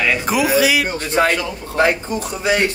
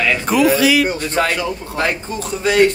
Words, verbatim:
Kroegie, we zijn bij kroeg geweest.